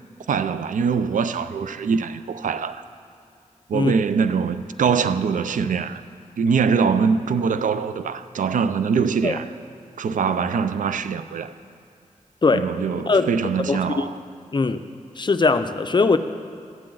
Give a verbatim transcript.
快乐吧，因为我小时候是一点也不快乐，我嗯被那种高强度的训练，你也知道我们中国的高中对吧？早上可能六七点出发，晚上他妈十点回来，那对，种就呃，非常的煎熬。嗯，是这样子的，所以我